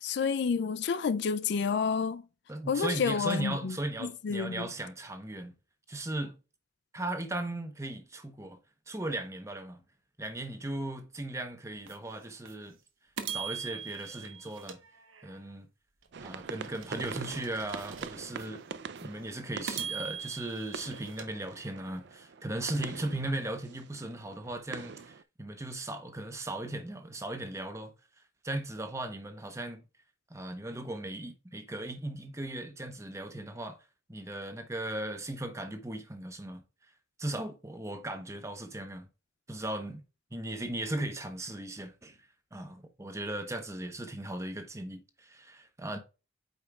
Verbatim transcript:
所以我就很纠结哦。我是嗯所以你，觉得我很所以你要，所以你要，一你要，你要直想长远，就是他一旦可以出国，出了两年罢了嘛，两年你就尽量可以的话，就是找一些别的事情做了，可能啊跟跟朋友出去啊，或者是你们也是可以视呃就是视频那边聊天啊，可能视频视频那边聊天又不是很好的话，这样你们就少可能少一点聊，少一点聊咯。这样子的话，你们好像啊、你们如果每一每隔一一一个月这样子聊天的话，你的那个兴奋感就不一样了，是吗？至少我我感觉到是这样啊，不知道你你你也是可以尝试一下啊，我我觉得这样子也是挺好的一个建议啊。